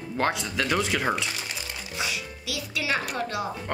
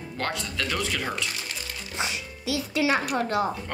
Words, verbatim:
Watch, th those could hurt. These do not hurt at all.